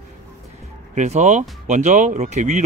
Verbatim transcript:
그래서 먼저 이렇게 위로